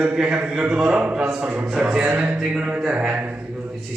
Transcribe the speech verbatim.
কি এখানে কি করতে পারো ট্রান্সফার করতে পারো। চেয়ারম্যান ত্রিকোণমিতি আর হায়ার ত্রিকোণমিতি